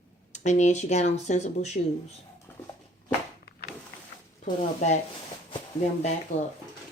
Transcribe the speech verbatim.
And then she got on sensible shoes. Put her back, them back up.